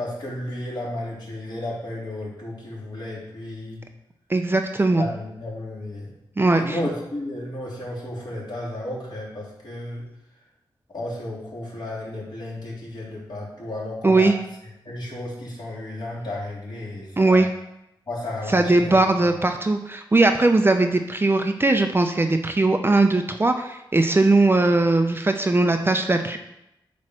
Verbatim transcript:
Parce que lui, il a mal utilisé, il n'a pas eu le retour qu'il voulait, et puis ça Exactement. a énervé. Ouais. Et nous aussi, nous aussi, on souffre de temps à autre, hein, parce que on se retrouve là avec des plaintes qui viennent de partout, alors qu'on a Oui. certaines choses qui sont urgentes à régler, et Oui. ça, moi, ça Ça ralentit un peu. déborde partout. Oui, après, vous avez des priorités. Je pense qu'il y a des prios un, deux, trois. Et selon, euh, vous faites selon la tâche la plus